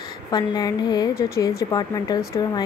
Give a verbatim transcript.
फनलैंड है जो chess departmental store हमारे